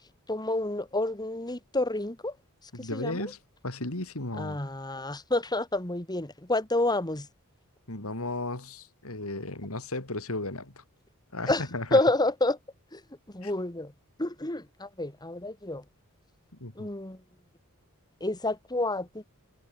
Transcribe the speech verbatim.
como un ornitorrinco, ¿es que ¿Ya se llama? ves? Facilísimo. Ah, muy bien. ¿Cuánto vamos? Vamos, eh, no sé, pero sigo ganando. Bueno, a ver, ahora yo. Ujú. Mm, es acuático,